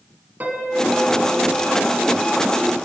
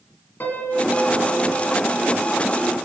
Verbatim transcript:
(no speech)